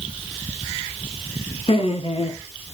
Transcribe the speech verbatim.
(no speech)